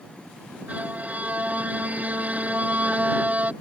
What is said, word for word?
(no speech)